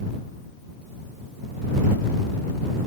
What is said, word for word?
(no speech)